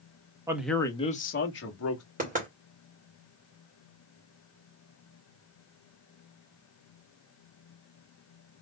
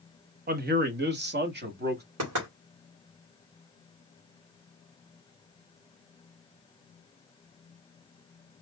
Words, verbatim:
On hearing this, Sancho broke